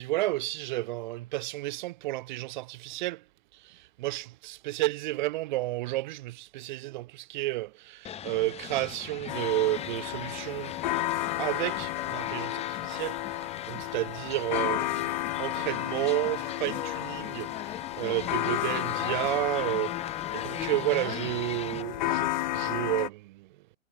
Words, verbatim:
Puis voilà, aussi, j'avais un, une passion naissante pour l'intelligence artificielle. Moi, je suis spécialisé vraiment dans... Aujourd'hui, je me suis spécialisé dans tout ce qui est euh, euh, création de, de solutions avec l'intelligence artificielle. C'est-à-dire euh, entraînement, fine-tuning euh, de modèles d'I A. Euh, donc euh, voilà, je... je, je euh,